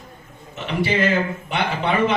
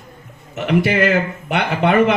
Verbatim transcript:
आमचे बा बाळू